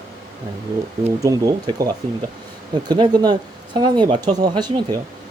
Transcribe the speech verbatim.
요, 요 정도 될 것 같습니다. 그날 그날 상황에 맞춰서 하시면 돼요.